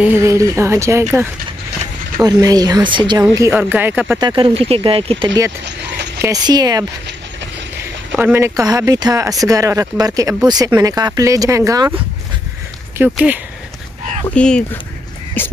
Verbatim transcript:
Ready आ जाएगा और मैं यहाँ से जाऊँगी और गाय का पता करूँगी कि गाय की तबीयत कैसी है अब। और मैंने कहा भी था असगर और अकबर के अब्बू से, मैंने कहा आप ले जाएं गाँव, क्योंकि ये